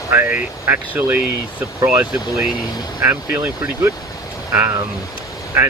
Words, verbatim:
I actually surprisingly am feeling pretty good. Um, and